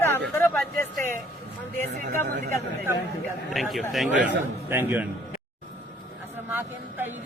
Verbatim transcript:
అందరూ పనిచేస్తే మన దేశం ఇంకా ముందుకెళ్తుంది. Thank you thank you thank you అండి. అసలు మాకెంత